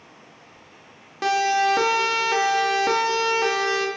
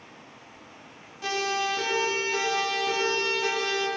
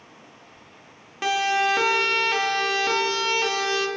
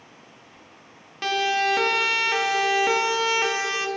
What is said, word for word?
(no speech)